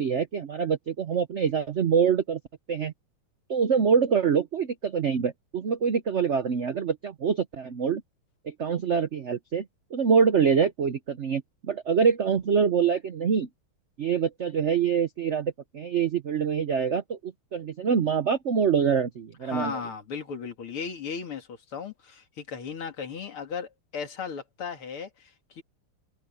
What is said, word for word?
है कि हमारा बच्चे को हम अपने हिसाब से मोल्ड कर सकते हैं, तो उसे मोल्ड कर लो, कोई दिक्कत नहीं है, उसमें कोई दिक्कत वाली बात नहीं है। अगर बच्चा हो सकता है मोल्ड एक काउंसलर की हेल्प से, उसे मोल्ड कर लिया जाए, कोई दिक्कत नहीं है। बट अगर एक काउंसलर बोल रहा है कि नहीं ये बच्चा जो है ये इसके इरादे पक्के हैं, ये इसी फील्ड में ही जाएगा, तो उस कंडीशन में माँ बाप को मोल्ड हो जाना चाहिए, मेरा मानना है। हाँ बिल्कुल बिल्कुल, यही यही मैं सोचता हूँ कि कहीं ना कहीं अगर ऐसा लगता है कि